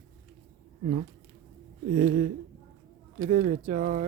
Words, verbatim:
ਨਾ ਇਹ ਇਹਦੇ ਵਿੱਚ